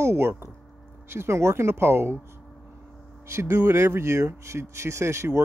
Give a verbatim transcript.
pole worker. She's been working the poles. She do it every year. She she says she works